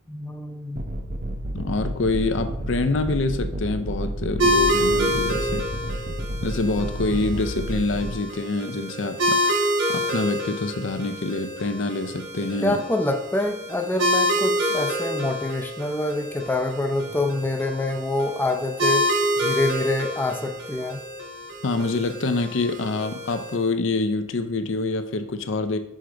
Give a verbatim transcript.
और कोई आप प्रेरणा भी ले सकते हैं, बहुत लोग हैं जैसे जैसे बहुत कोई डिसिप्लिन लाइफ जीते हैं जिनसे आप अपना व्यक्तित्व सुधारने के लिए प्रेरणा ले सकते हैं। क्या आपको लगता है अगर मैं कुछ ऐसे मोटिवेशनल वाली किताबें पढूं तो मेरे में वो आदतें धीरे धीरे आ सकती हैं? हाँ, मुझे लगता है ना कि आ, आप ये यूट्यूब वीडियो या फिर कुछ और देख